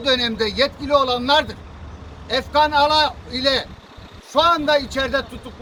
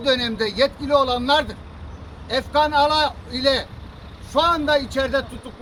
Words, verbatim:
dönemde yetkili olanlardır. Efkan Ala ile şu anda içeride tutuklu